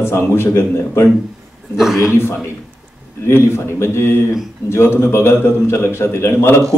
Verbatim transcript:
सांगू शकत नाही, पण रिअली फनी रिअली फनी म्हणजे जेव्हा तुम्ही बघाल का तुमच्या लक्षात येईल. आणि मला खूप